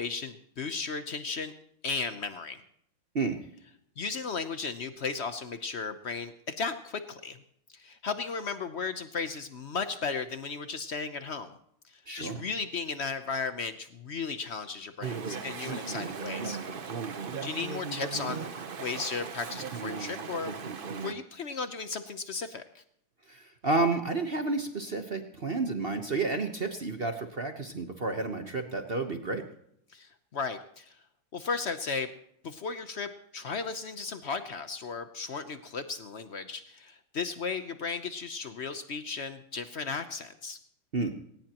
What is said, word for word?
boosts your attention and memory. Hmm. Using the language in a new place also makes your brain adapt quickly, helping you remember words and phrases much better than when you were just staying at home. Just Sure. really being in that environment really challenges your brains in new and exciting ways. Do you need more tips on ways to practice before your trip, or were you planning on doing something specific? Um, I didn't have any specific plans in mind. So yeah, any tips that you've got for practicing before I head on my trip, that that would be great. Right. Well, first, I'd say before your trip, try listening to some podcasts or short new clips in the language. This way, your brain gets used to real speech and different accents. Hmm.